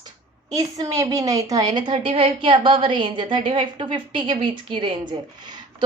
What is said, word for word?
इसमें भी नहीं था, यानी थर्टी फाइव के अबव रेंज है, थर्टी फाइव टू फिफ्टी के बीच की रेंज है।